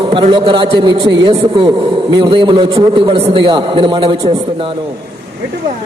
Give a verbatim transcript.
పరలోక రాజ్యం ఇచ్చే యేసుకు మీ హృదయంలో చోటు ఇవ్వాల్సిందిగా నేను మనవి చేస్తున్నాను.